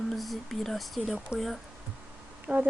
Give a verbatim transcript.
biraz ile koyalım. Hadi.